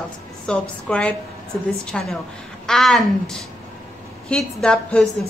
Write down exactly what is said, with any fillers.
subscribe to this channel and hit that post